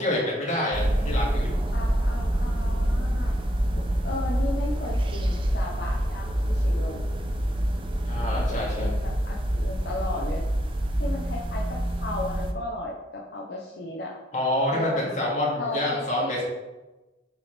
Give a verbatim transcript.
เที่ยวอย่างเป็นไม่ได้ที่ร้านอื่นเออนี่ไม่เคยกินซาบะนะที่ชิโร่อ่าใช่ใช่ตลอดเลยที่มันคล้ายๆกะเพราแล้วก็อร่อยกะเพรากระชีสอ่ะอ๋อที่มันเป็นแซลมอนย่างซอสเบส